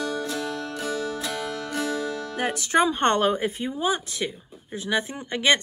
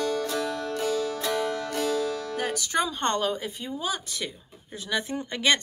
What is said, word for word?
that strum hollow if you want to. There's nothing against